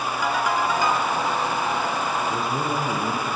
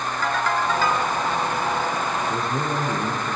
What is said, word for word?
It was no longer worth it.